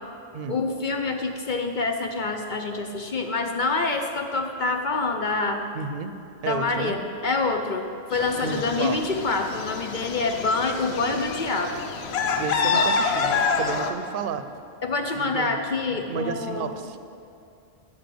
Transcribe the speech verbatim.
Hum. O filme aqui que seria interessante a, a gente assistir, mas não é esse que eu tô, tava falando, da, Uhum. É da outro, Maria. né? É outro. Foi lançado em dois mil e Qual? vinte e quatro. O nome dele é Banho, O Banho do Diabo. Esse eu nunca assisti. Também nunca ouvi falar. Eu vou te mandar aqui Mande a um. sinopse.